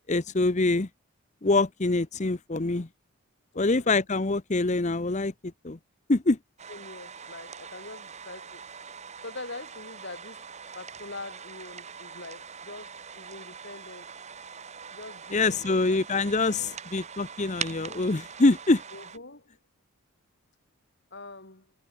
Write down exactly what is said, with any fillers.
it will be work in a team for me. But if I can work alone, I would like it too. Same here. Like I can just decide to. Sometimes I used to wish that this particular role is like just is independent. Just Yes, do. so you can just be talking on your own. Mm-hmm. Um.